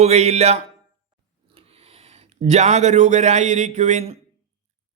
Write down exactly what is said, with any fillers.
യില്ല. ജാഗരൂകരായിരിക്കുവിൻ.